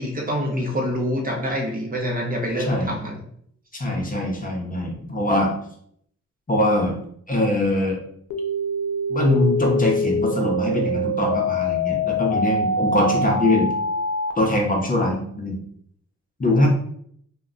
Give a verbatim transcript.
อีกก็ต้องมีคนรู้จับได้อยู่ดีเพราะฉะนั้นอย่าไปเริ่มใช่ทำมันใช่ใช่ใช่ใช่เพราะว่าเพราะว่าเออมันจงใจเขียนบทสรุปมาให้เป็นอย่างนั้นทุกตอนกลับมาอะไรเงี้ยแล้วก็มีแม่งองค์กรชุดดำที่เป็นตัวแทนความชั่วร้ายอันหนึ่งดูครับ